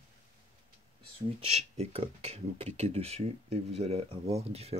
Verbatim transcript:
switch et coque. Vous cliquez dessus et vous allez avoir différents